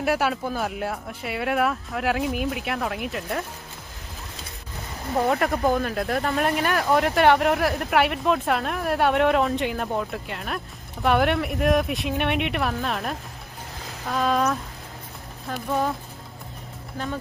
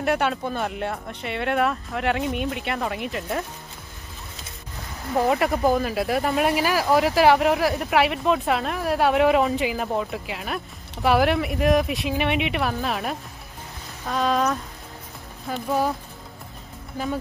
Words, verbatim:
എൻ്റെ തണുപ്പൊന്നും അറിയില്ല. പക്ഷേ ഇവരതാ അവരിറങ്ങി മീൻ പിടിക്കാൻ തുടങ്ങിയിട്ടുണ്ട്. ബോട്ടൊക്കെ പോകുന്നുണ്ട്. ഇത് നമ്മളിങ്ങനെ ഓരോരുത്തർ അവരവർ ഇത് പ്രൈവറ്റ് ബോട്ട്സാണ്, അതായത് അവരവർ ഓൺ ചെയ്യുന്ന ബോട്ടൊക്കെയാണ്. അപ്പോൾ അവരും ഇത് ഫിഷിങ്ങിന് വേണ്ടിയിട്ട് വന്നതാണ്. അപ്പോൾ നമുക്ക്